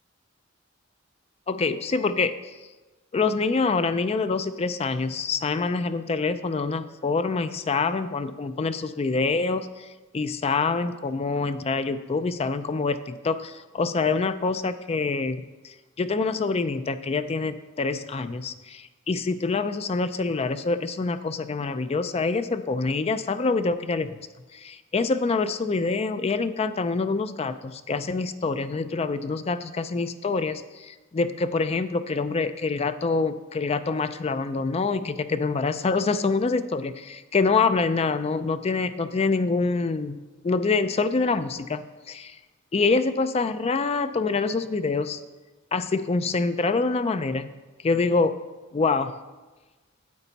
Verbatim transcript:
Ok, sí, porque los niños ahora, niños de dos y tres años, saben manejar un teléfono de una forma y saben cuándo, cómo poner sus videos y saben cómo entrar a YouTube y saben cómo ver TikTok. O sea, es una cosa que yo tengo una sobrinita que ella tiene tres años y si tú la ves usando el celular, eso es una cosa que es maravillosa. Ella se pone y ella sabe los videos que a ella le gustan. Ella se pone a ver su video y a ella le encantan uno de unos gatos que hacen historias, no sé si tú la has visto, unos gatos que hacen historias de que, por ejemplo, que el hombre, que el gato, que el gato macho la abandonó y que ella quedó embarazada. O sea, son unas historias que no hablan de nada, no, no tiene, no tiene ningún, no tiene, solo tiene la música. Y ella se pasa rato mirando esos videos, así concentrada de una manera que yo digo, wow.